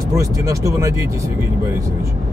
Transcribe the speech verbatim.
Спросите, на что вы надеетесь, Евгений Борисович?